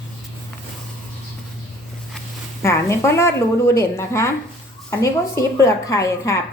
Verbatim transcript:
ค่ะนี่ก็เลิศหรูดูเด่นนะคะอันนี้ก็สีเปลือกไข่ค่ะ